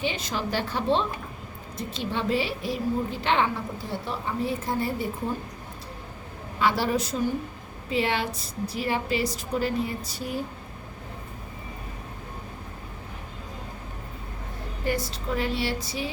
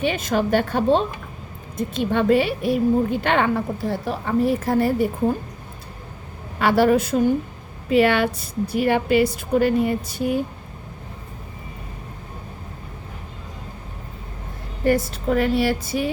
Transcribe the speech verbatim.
সব দেখাবো যে কিভাবে এই মুরগিটা রান্না করতে হয়। তো আমি এখানে দেখুন আদা রসুন পেঁয়াজ জিরা পেস্ট করে নিয়েছি, পেস্ট করে নিয়েছি